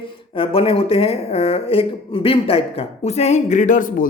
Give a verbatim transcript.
बने होते हैं एक बीम टाइप का, उसे ही ग्रिडर्स बोलते हैं।